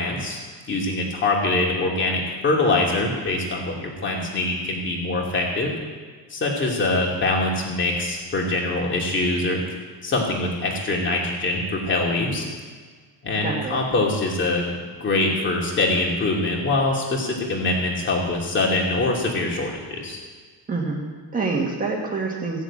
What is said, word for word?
plants. Using a targeted organic fertilizer based on what your plants need can be more effective, such as a balanced mix for general issues or something with extra nitrogen for pale leaves. And Got it. compost is a great for steady improvement, while specific amendments help with sudden or severe shortages. Hmm. Thanks. That clears things